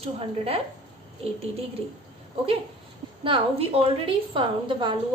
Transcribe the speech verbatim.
two hundred eighty degree. Okay, now we already found the value